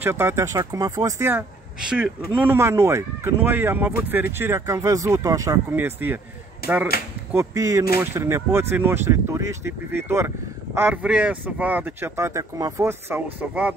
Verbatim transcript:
Cetatea așa cum a fost ea și nu numai noi, că noi am avut fericirea că am văzut-o așa cum este ea, dar copiii noștri, nepoții noștri, turiștii pe viitor ar vrea să vadă cetatea cum a fost sau să o vadă